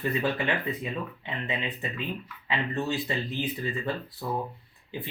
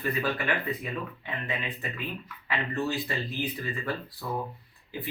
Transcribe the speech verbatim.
visible color, this yellow, and then it's the green, and blue is the least visible. So